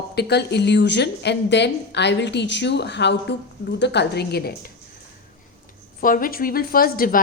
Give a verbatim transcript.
optical illusion, and then I will teach you how to do the coloring in it, for which we will first divide